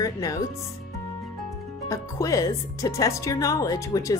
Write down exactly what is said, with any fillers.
notes, a quiz to test your knowledge, which is